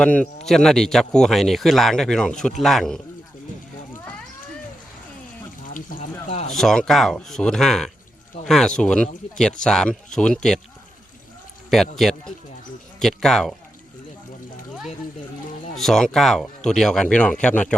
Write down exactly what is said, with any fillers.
มันเจ้าหน้าที่จับคู่ให้นี่คือล่างได้พี่น้องชุดล่างสองเก้าศูนย์ห้าห้าศูนย์เจ็ดสามศูนย์เจ็ดแปดเจ็ดเจ็ดเก้าสองเก้าตัวเดียวกันพี่น้องแคบหน้าจอ